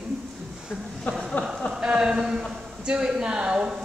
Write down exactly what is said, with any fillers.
um, do it now.